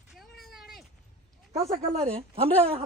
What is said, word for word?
कसा कलर आहे थांब रे.